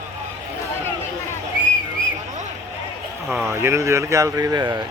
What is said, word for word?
ఎనిమిది వేల క్యాలరీలే